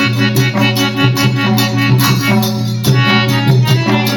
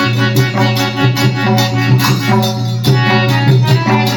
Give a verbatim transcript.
(no speech)